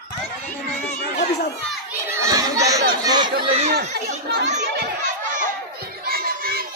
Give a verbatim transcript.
officer